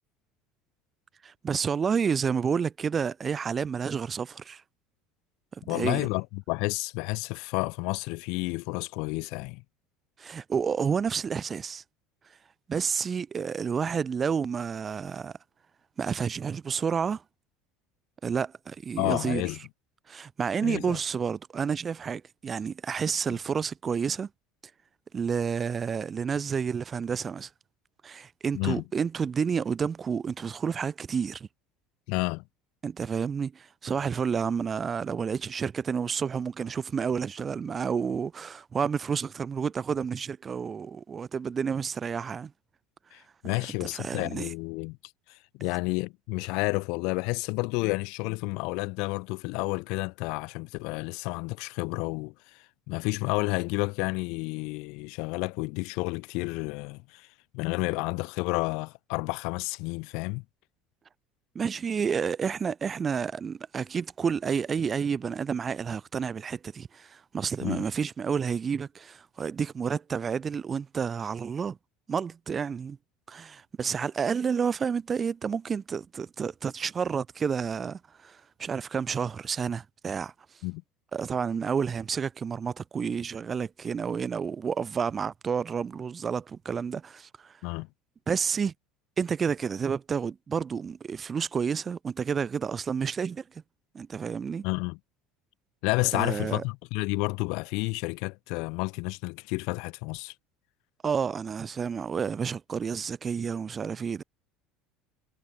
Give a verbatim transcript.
بس والله زي ما بقول لك كده، اي حالات ملهاش غير سفر والله مبدئيا. ب- بحس بحس في في مصر في فرص كويسة يعني. هو هو نفس الاحساس. بس الواحد لو ما ما قفشهاش بسرعة، لا اه هيزهق. يطير. مع اني هيزهق. بص برضو انا شايف حاجة، يعني احس الفرص الكويسة ل... لناس زي اللي في هندسة مثلا. انتوا امم. انتوا الدنيا قدامكوا، انتوا بتدخلوا في حاجات كتير. اه. انت فاهمني؟ صباح الفل يا عم، انا لو ما لقيتش الشركة تاني والصبح ممكن اشوف مقاول اشتغل معاه و... واعمل فلوس اكتر من اللي كنت اخدها من الشركة و... وتبقى الدنيا مستريحة يعني. ماشي انت بس انت فاهمني؟ يعني، يعني مش عارف والله، بحس برضو يعني الشغل في المقاولات ده برضو في الاول كده انت عشان بتبقى لسه ما عندكش خبرة، وما فيش مقاول هيجيبك يعني يشغلك ويديك شغل كتير آه، من غير ما يبقى عندك خبرة اربع خمس سنين، فاهم؟ ماشي. احنا احنا اكيد كل اي اي اي بني ادم عاقل هيقتنع بالحتة دي. ما اصل ما ما مم. فيش مقاول هيجيبك ويديك مرتب عدل وانت على الله ملط يعني. بس على الاقل اللي هو فاهم انت ايه، انت ممكن ت- ت- ت- تتشرط كده، مش عارف كام شهر سنة بتاع. طبعا المقاول هيمسكك يمرمطك ويشغلك هنا وهنا، ووقف بقى مع بتوع الرمل والزلط والكلام ده. اه. بس انت كده كده تبقى بتاخد برضو فلوس كويسة، وانت كده كده اصلا مش لاقي شركة. انت فاهمني؟ اه. لا بس عارف اه. الفترة الأخيرة دي برضو بقى في شركات مالتي ناشونال كتير فتحت في مصر. آه، انا سامع يا باشا القرية الذكية ومش عارف ايه.